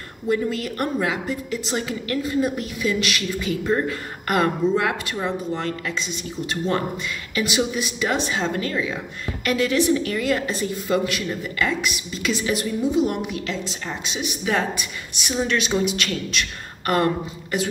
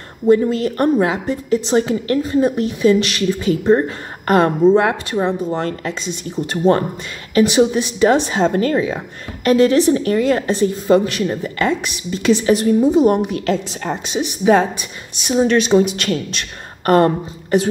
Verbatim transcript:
When we unwrap it, it's like an infinitely thin sheet of paper um, wrapped around the line x is equal to one. And so this does have an area. And it is an area as a function of x, because as we move along the x-axis, that cylinder is going to change. Um, as we